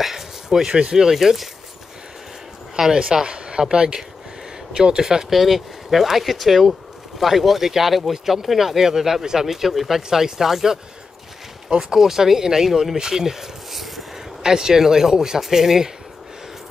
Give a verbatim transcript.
which was really good, and it's a, a big Geordie fish penny. Now I could tell by what the Garrett was jumping at there that that was a medium big size target. Of course an eighty-nine on the machine is generally always a penny,